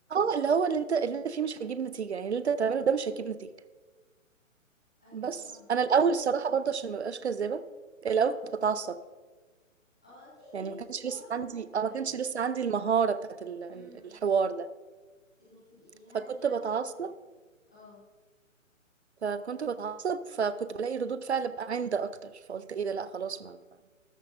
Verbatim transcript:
آه، اللي هو اللي أنت اللي أنت فيه مش هيجيب نتيجة، يعني اللي أنت بتعمله ده مش هيجيب نتيجة. بس أنا الأول الصراحة برضه عشان ما أبقاش كذابة، الأول كنت باتعصب، يعني ما كانش لسه عندي آه، ما كانش لسه عندي المهارة بتاعة ال ال الحوار ده، فكنت باتعصب فكنت باتعصب، فكنت بالاقي ردود فعل بقى عِند أكتر، فقُلت إيه ده لأ خلاص ما